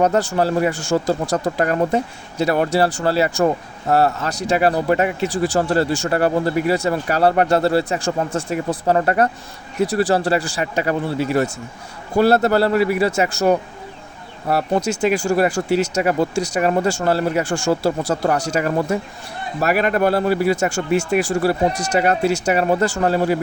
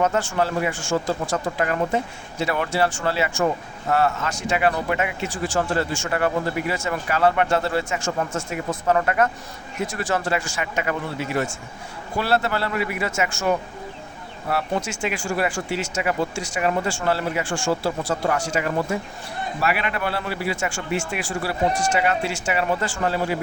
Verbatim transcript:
বাজার সোনালী মুরগি একশো সত্তর পঁচাত্তর টাকার মধ্যে, যেটা অরিজিনাল সোনালী একশো আশি টাকা নব্বই টাকা, কিছু কিছু অঞ্চলে দুশো টাকা পর্যন্ত বিক্রি হয়েছে এবং কালার বার যাদের রয়েছে একশো পঞ্চাশ থেকে পঁচপান্ন টাকা, কিছু কিছু অঞ্চলে একশো ষাট টাকা পর্যন্ত বিক্রি হয়েছে। খুলনাতে ব্রয়লার মুরগি বিক্রি হচ্ছে একশো পঁচিশ থেকে শুরু করে একশো তিরিশ টাকা বত্রিশ টাকার মধ্যে, সোনালী মুরগি একশো সত্তর পঁচাত্তর আশি টাকার মধ্যে। বাগেরহাটে ব্রয়লার মুরগি বিক্রি হচ্ছে একশো বিশ থেকে শুরু করে পঁচিশ টাকা তিরিশ টাকার মধ্যে, সোনালী মুরগি